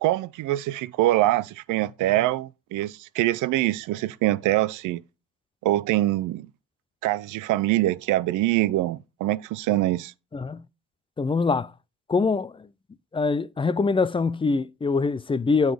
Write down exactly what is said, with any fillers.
como que você ficou lá? Você ficou em hotel? Eu queria saber isso, se você ficou em hotel, se ou tem casas de família que abrigam, como é que funciona isso? Uhum. Então vamos lá. Como a, a recomendação que eu recebia